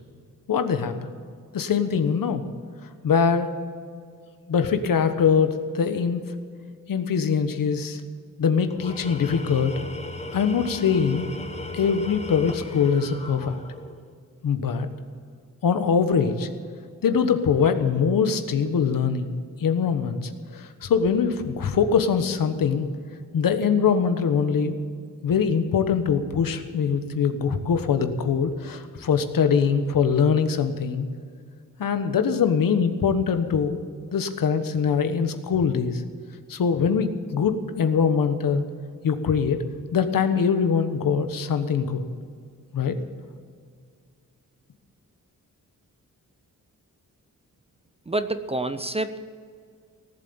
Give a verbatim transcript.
What they happen? The same thing, you know, where Buffy crafted the inf- inefficiencies that make teaching difficult. I'm not saying every public school is perfect, but on average, they do the provide more stable learning environments. So when we f- focus on something, the environmental only very important to push we, we go, go for the goal for studying for learning something, and that is the main important to this current scenario in school days. So when we good environmental you create, that time everyone got something good, right? But the concept